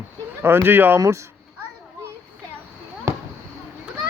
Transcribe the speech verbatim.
Önce Yağmur. Bu da